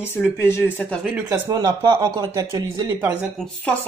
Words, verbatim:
C'est le P S G le sept avril. Le classement n'a pas encore été actualisé. Les Parisiens comptent soixante